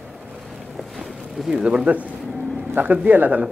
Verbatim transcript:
किसी ज़बरदस्त ताकत दी अल्लाह ताला।